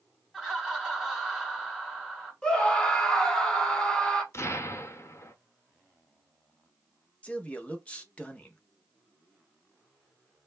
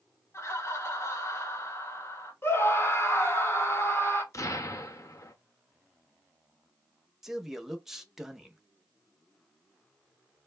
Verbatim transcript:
Sylvia looked stunning.